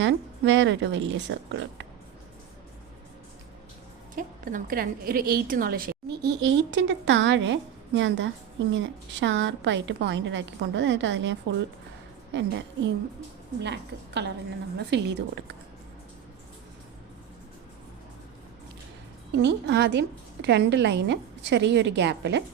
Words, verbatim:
ഞാൻ വേറൊരു വലിയ സർക്കിൾ ഇട്ടു. ഓക്കെ, അപ്പോൾ നമുക്ക് രണ്ട് ഒരു എയ്റ്റ് എന്നുള്ള ഷേപ്പ്. ഇനി ഈ എയ്റ്റിൻ്റെ താഴെ ഞാൻ എന്താ ഇങ്ങനെ ഷാർപ്പായിട്ട് പോയിൻ്റഡ് ആക്കി കൊണ്ടുപോകും. എന്നിട്ട് അതിൽ ഞാൻ ഫുൾ എൻ്റെ ഈ ബ്ലാക്ക് കളർ തന്നെ നമ്മൾ ഫില്ല് ചെയ്ത് കൊടുക്കും. ഇനി ആദ്യം രണ്ട് ലൈന് ചെറിയൊരു ഗ്യാപ്പിൽ